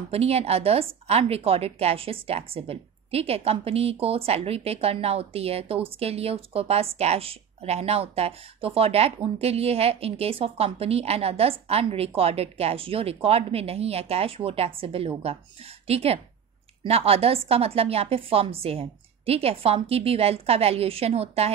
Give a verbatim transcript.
Company and others unrecorded cash is taxable. ठीक है, company को सैलरी पे करना होती है तो उसके लिए उसके पास कैश रहना होता है, तो फॉर डैट उनके लिए है in case of company and others unrecorded cash, जो रिकॉर्ड में नहीं है कैश वो टैक्सेबल होगा। ठीक है ना, अदर्स का मतलब यहाँ पे फर्म से है। ठीक है, फर्म की भी वेल्थ का वैल्यूएशन होता है